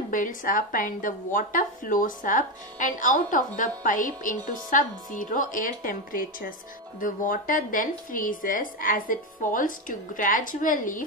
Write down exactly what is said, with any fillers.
builds up and the water flows up and out of the pipe into sub-zero air temperatures. The water then freezes as it falls to gradually